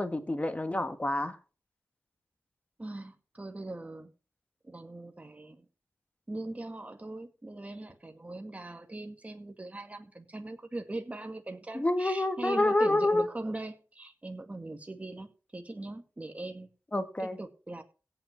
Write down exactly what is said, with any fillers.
thì tỷ lệ nó nhỏ quá. Ai, thôi bây giờ đành phải nương theo họ thôi. Bây giờ em lại phải ngồi em đào thêm xem từ hai mươi lăm phần trăm em có được lên ba mươi phần trăm hay em có tuyển dụng được không đây. Em vẫn còn nhiều xê vê lắm. Thế chị nhá, để em Ok. tiếp tục làm